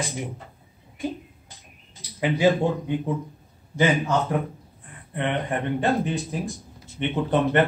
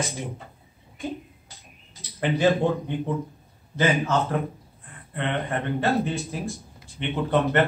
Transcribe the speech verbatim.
positive. Okay, and therefore we could then, after uh, having done these things, we could come back